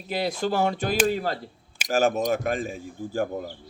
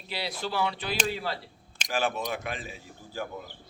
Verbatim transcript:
ਕਿ ਸੁਬਾ ਹੁਣ ਚੋਈ ਹੋਈ ਮੱਝ ਪਹਿਲਾ ਬੋਲਾ ਕੱਢ ਲਿਆ ਜੀ ਦੂਜਾ ਬੋਲਾ